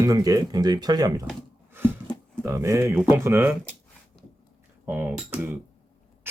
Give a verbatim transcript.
는 게 굉장히 편리합니다. 그 다음에 이 펌프는 어 그